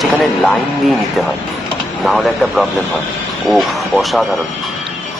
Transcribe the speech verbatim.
সেখানে লাইন দিয়ে নিতে হয়, না হলে একটা প্রবলেম হয়। ও অসাধারণ।